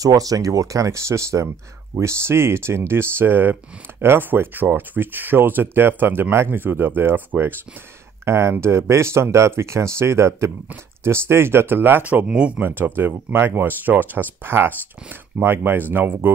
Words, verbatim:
Schwarzenegger volcanic system. We see it in this uh, earthquake chart, which shows the depth and the magnitude of the earthquakes. And uh, based on that, we can say that the, the stage that the lateral movement of the magma is charged has passed. Magma is now going